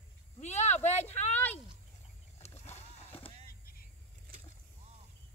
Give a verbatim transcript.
Mía về thôi